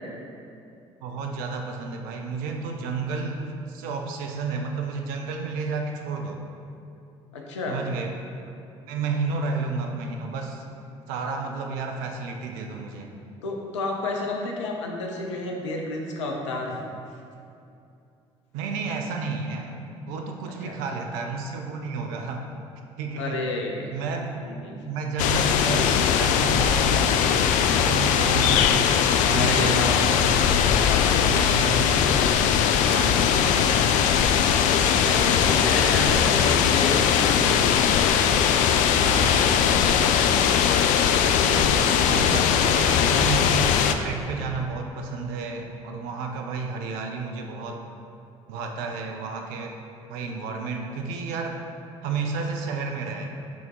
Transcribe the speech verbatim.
बहुत ज्यादा पसंद है भाई, मुझे तो जंगल से ऑब्सेशन है, मतलब मुझे जंगल में ले जाके छोड़ दो, अच्छा। समझ गए, मैं महीनों रह लूंगा, महीनों बस, सारा मतलब यार फैसिलिटी दे दो मुझे। तो तो आपको ऐसा लगता है कि आप अंदर से जो है बियर ग्रिल्स का अवतार हैं? नहीं नहीं, ऐसा नहीं है, वो तो कुछ भी अच्छा। खा लेता है, मुझसे वो नहीं होगा। ठीक है। अरे, मैं नहीं नहीं। मैं जंगल में रह लूंगा यार, अरे वाह वाह वाह, मैं जानना चाहूंगा कि आप मुझे मुझे ट्रैक पे जाना बहुत पसंद है, और वहाँ का भाई हरियाली मुझे बहुत भाता है, वहाँ के भाई इन्वायरमेंट, क्योंकि यार हमेशा से शहर में रहे,